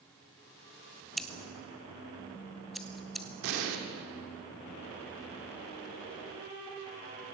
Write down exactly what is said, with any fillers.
(no speech)